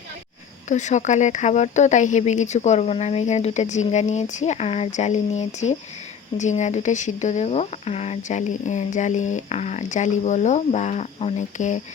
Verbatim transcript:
তো সকালের খাবার তো তাই হেভি কিছু করব না। আমি এখানে দুইটা ঝিঙ্গা নিয়েছি আর জালি নিয়েছি। ঝিঙ্গা দুইটা সিদ্ধ দেব আর জালি জালি জালি বলো বা অনেকে